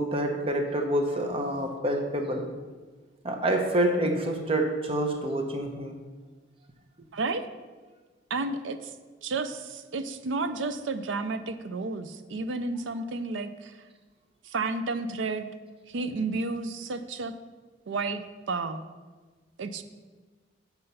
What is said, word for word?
That character was uh, palpable. I felt exhausted just watching him. right? And it's just it's not just the dramatic roles. Even in something like Phantom Thread, he imbues such a quiet power. It's